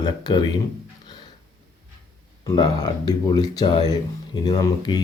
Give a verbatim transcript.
മലക്കറിയും ഉണ്ടാ അടിപൊളി ചായയും. ഇനി നമുക്ക് ഈ